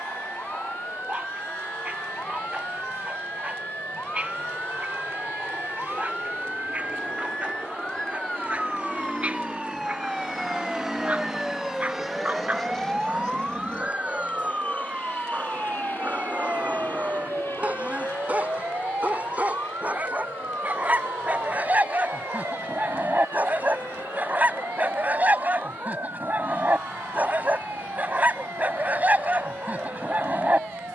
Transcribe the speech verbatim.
(no speech)